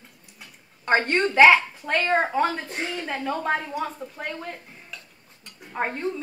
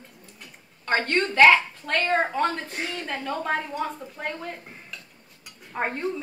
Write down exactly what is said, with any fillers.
Are you that player on the team that nobody wants to play with? Are you